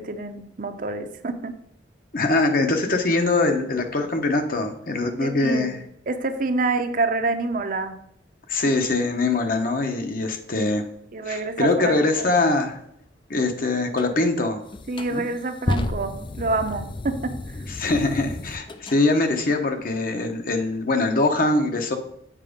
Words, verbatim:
tienen motores. Entonces está siguiendo el, el actual campeonato, el actual que... Este FINA y carrera en Imola. Sí, sí, en Imola, ¿no? Y, y este... Y regresa creo que Franco. regresa este, Colapinto. Sí, regresa Franco, lo amo. Sí, sí, ya merecía porque el, el, bueno, el Dohan ingresó